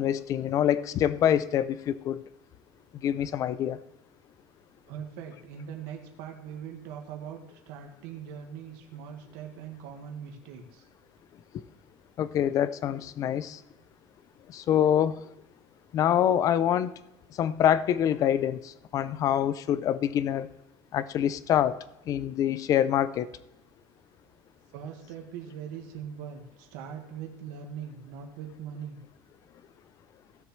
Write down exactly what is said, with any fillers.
investing, you know, like step by step, if you could give me some idea. Perfect. In the next part, we will talk about starting journey, small step, and common mistakes. Okay, that sounds nice. So now I want some practical guidance on how should a beginner actually start in the share market. First step is very simple. Start with learning, not with money.